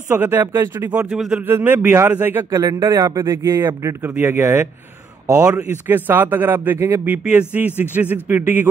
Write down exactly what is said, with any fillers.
स्वागत है आपका स्टडी फॉर सिविल सर्विसेज में। बिहार एसआई का कैलेंडर यहाँ पे देखिए ये अपडेट कर दिया गया है और इसके साथ अगर आप देखेंगे बीपीएससी छियासठ पीटी की